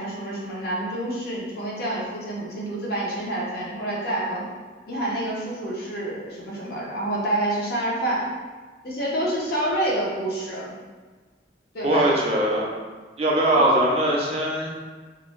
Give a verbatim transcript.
什么什么南中市，你从未见过你父亲母亲独自把你生下来，叫你后来再婚，你喊那个叔叔是什么什么，然后大概是杀人犯，这些都是肖瑞的故事，对吧？我也觉得，要不要咱们先